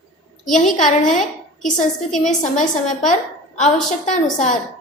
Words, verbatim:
यही कारण है कि संस्कृति में समय समय पर आवश्यकता अनुसार